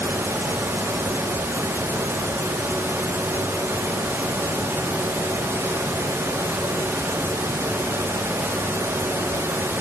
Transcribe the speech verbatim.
(no speech)